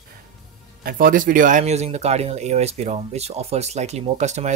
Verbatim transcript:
And for this video I am using the Cardinal A O S P ROM, which offers slightly more customized